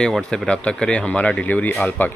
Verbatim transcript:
WhatsApp पर रब्ता करें। हमारा डिलीवरी आल पाकिस्तान